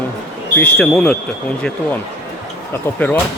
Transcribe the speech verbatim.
Пишите нон өттү, он жети он. Топ берип бар.